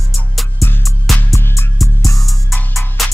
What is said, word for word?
(no speech)